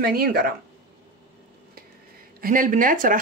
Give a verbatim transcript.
ثمانين جرام. هنا البنات راه